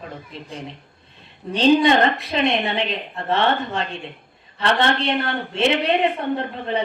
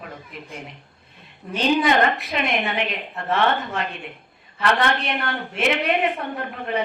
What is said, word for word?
ಪಡುತ್ತಿದ್ದೇನೆ. ನಿನ್ನ ರಕ್ಷಣೆ ನನಗೆ ಅಗಾಧವಾಗಿದೆ. ಹಾಗಾಗಿಯೇ ನಾನು ಬೇರೆ ಬೇರೆ ಸಂದರ್ಭಗಳಲ್ಲಿ